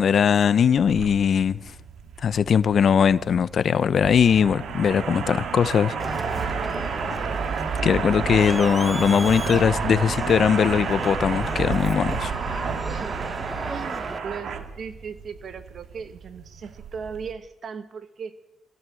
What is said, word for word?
Era niño y hace tiempo que no voy, entonces me gustaría volver ahí, vol- ver a cómo están las cosas. Que recuerdo que lo, lo más bonito de, las- de ese sitio eran ver los hipopótamos, que eran muy monos. Los- sí, sí, sí, pero creo que yo no sé si todavía están porque